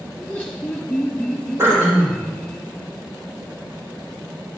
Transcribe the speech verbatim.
(no speech)